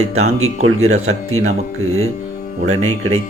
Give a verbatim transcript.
தாங்கிக் கொள்கிற சக்தி நமக்கு உடனே கிடை